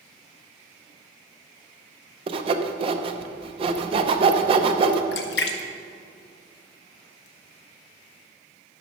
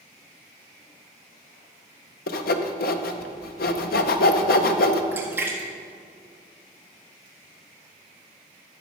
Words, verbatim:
(no speech)